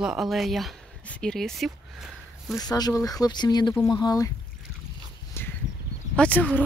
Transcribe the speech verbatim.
Алея з ірисів. Висаджували, хлопці мені допомагали. А цього